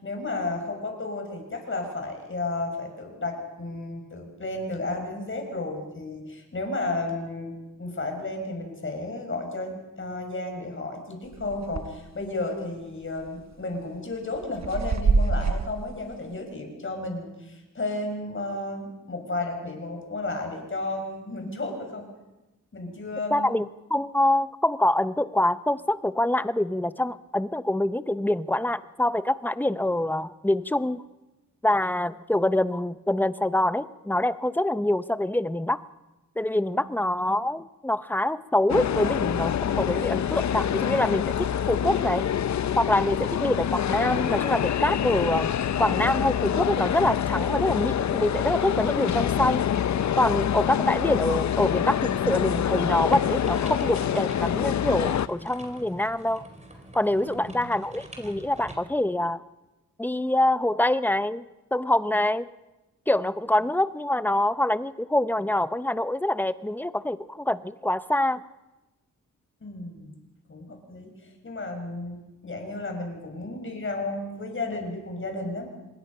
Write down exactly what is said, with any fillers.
Nếu mà không có tour thì chắc là phải ờ, phải tự đặt, ừm, tự plan từ A đến Z rồi. Thì nếu mà ừm, phải plan thì mình sẽ gọi cho ờ, Giang để hỏi chi tiết hơn. Còn bây giờ thì ờ, mình cũng chưa chốt là có nên đi Quan Lại hay không á. Giang có thể giới thiệu cho mình thêm ờ, một vài đặc điểm ở Quan Lại để cho mình chốt được không? Mình Thực chưa. ra là mình không ờ, không có ấn tượng quá sâu sắc với Quan Lạn đâu, bởi vì là trong ấn tượng của mình ý, thì biển Quan Lạn so với các bãi biển ở ờ, miền Trung và kiểu gần gần gần gần Sài Gòn ấy, nó đẹp hơn rất là nhiều so với biển ở miền Bắc. Tại vì biển miền Bắc nó nó khá là xấu ấy. Với mình nó không có cái gì ấn tượng cả. Ví dụ như là mình sẽ thích Phú Quốc này, hoặc là mình sẽ thích biển ở Quảng Nam. Nói chung là cái cát ở ờ, Quảng Nam hay Phú Quốc ấy, nó rất là trắng và rất là mịn, thì mình sẽ rất là thích cái nước biển trong xanh. Còn ở các bãi biển ở ở miền Bắc thì thực sự là mình thấy nó bẩn ấy, nó không được đẹp lắm như kiểu ở trong miền Nam đâu. Còn nếu ví dụ bạn ra Hà Nội ấy, thì mình nghĩ là bạn có thể à, đi à, Hồ Tây này, sông Hồng này, kiểu nó cũng có nước nhưng mà nó, hoặc là như cái hồ nhỏ nhỏ quanh Hà Nội rất là đẹp. Mình nghĩ là có thể cũng không cần đi quá xa. Ừm, cũng hợp lý. Nhưng mà dạng như là mình cũng đi ra với gia đình, đi cùng gia đình á,